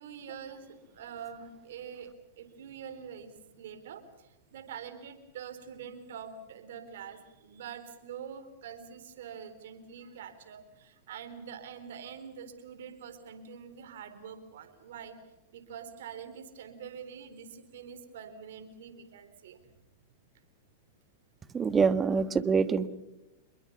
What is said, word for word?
few years, um, a, a few years later, the talented uh, student topped the class, but slow consistently catch up. And the, in the end, the student was continually hard work won. Why? Because talent is temporary, discipline is permanently, we can say. Yeah, it's a great. In-